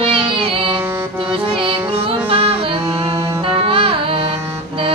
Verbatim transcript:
तुझी कृपावंता